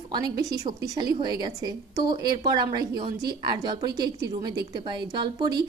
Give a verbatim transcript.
অনেক বেশি শক্তিশালী হয়ে গেছে। তো এরপর আমরা হিয়নজি আর জলপরীকে একটি রুমে দেখতে পাই। জলপরী